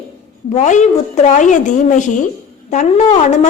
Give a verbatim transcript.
வாயுபுத்ராய தீமஹி தன்னோ அனும